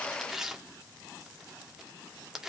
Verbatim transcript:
(no speech)